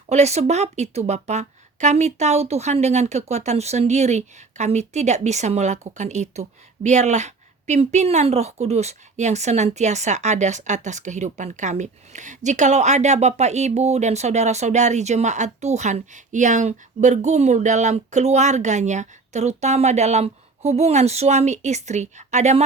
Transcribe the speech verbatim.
Oleh sebab itu Bapa, kami tahu Tuhan dengan kekuatan sendiri kami tidak bisa melakukan itu. Biarlah pimpinan Roh Kudus yang senantiasa ada atas kehidupan kami. Jikalau ada Bapak Ibu dan saudara-saudari jemaat Tuhan yang bergumul dalam keluarganya, terutama dalam hubungan suami istri, ada